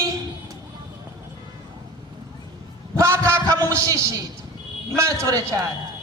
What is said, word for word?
paka kamumushishi Imana itore cyane.